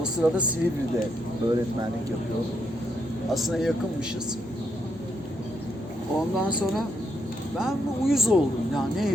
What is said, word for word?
O sırada Silivri'de öğretmenlik yapıyordum. Aslında yakınmışız. Ondan sonra ben uyuz oldum. Ya ne